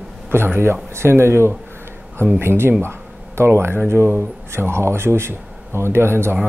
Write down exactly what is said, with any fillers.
不想睡觉。现在就很平静吧，到了晚上就想好好休息，然后第二天早上